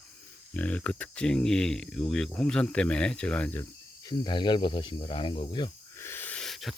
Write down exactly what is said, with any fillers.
예, 그 특징이 여기 홈선 때문에 제가 이제 흰 달걀버섯인 걸 아는 거고요. 자,